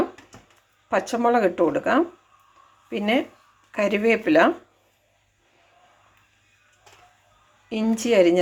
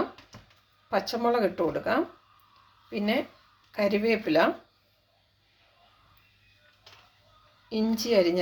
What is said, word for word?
പച്ചമുളക് ഇട്ട് കൊടുക്കാം. പിന്നെ കരിവേപ്പില, ഇഞ്ചി അരിഞ്ഞ